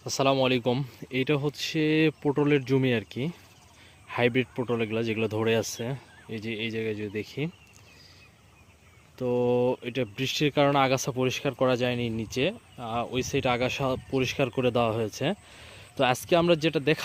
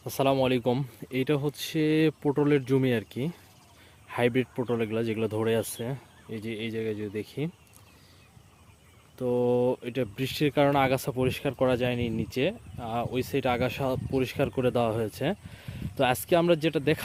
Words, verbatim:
আসসালামু আলাইকুম। এইটা হচ্ছে পটলের জমি আর কি, হাইব্রিড পটল এগুলো যেগুলো ধরে আছে। এই যে এই জায়গায় যদি দেখি তো এটা বৃষ্টির কারণে আগাছা পরিষ্কার করা যায়নি, নিচে ওই সাইড আগাছা পরিষ্কার করে দেওয়া হয়েছে। তো আজকে আমরা যেটা দেখা